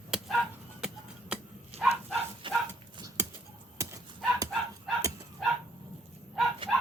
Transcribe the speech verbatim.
(no speech)